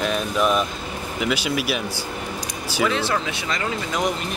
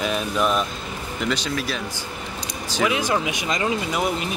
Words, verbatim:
and uh, the mission begins. To... What is our mission? I don't even know what we need